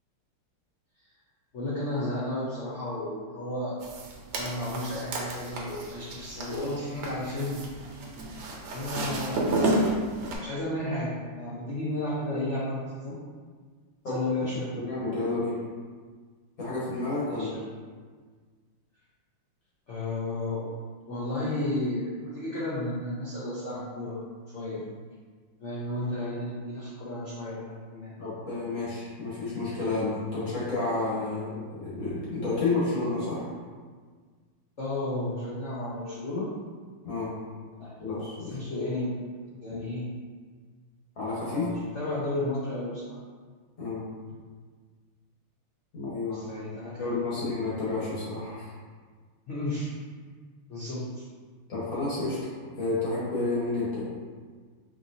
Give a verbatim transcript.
بقول لك انا زهقان قوي بصراحه، واللي هو انا ما بعملش اي حاجه كده وعشت في الشغل، قلت اتفرج على فيلم. مش عايز اعمل اي حاجه، فما تيجي نلعب كده اي لعبه على التليفون طب نسلي بيها ماشي، شويه. جامد، يلا بينا. في حاجة في دماغك ماشي. ولا؟ أه والله، ما تيجي كده ن- نسال اسئله عن الكوره شويه، بما ان وانت يعني لينا في الكوره شويه حلوين يعني. طب ماشي، مفيش مشكلة، يلا. انت بتشجع انت قلت لي برشلونة صح؟ اه بشجع برشلونه. اه. خلاص بس مش قشطة. يعني بس يعني ايه، على خفيف. اه مش متابع الدوري المصري قوي بصراحه. اه. بس ايوه. يعني تمام الدوري يعني. المصري ما يتبعش بصراحة. بالظبط. طب خلاص قشطة. اه، تحب مين يبدأ؟